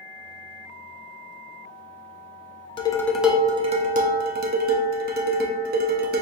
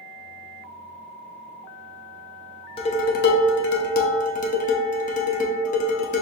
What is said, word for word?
(no speech)